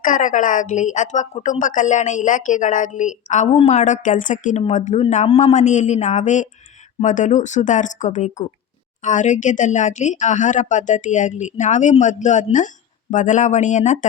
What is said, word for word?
ಸರ್ಕಾರಗಳಾಗಲಿ ಅಥವಾ ಕುಟುಂಬ ಕಲ್ಯಾಣ ಇಲಾಖೆಗಳಾಗಲಿ ಅವು ಮಾಡೋ ಕೆಲಸಕ್ಕಿಂತ ಮೊದಲು ನಮ್ಮ ಮನೆಯಲ್ಲಿ ನಾವೇ ಮೊದಲು ಸುಧಾರಿಸ್ಕೋಬೇಕು. ಆರೋಗ್ಯದಲ್ಲಾಗಲಿ ಆಹಾರ ಪದ್ಧತಿಯಾಗಲಿ ನಾವೇ ಮೊದಲು ಅದನ್ನ ಬದಲಾವಣೆಯನ್ನು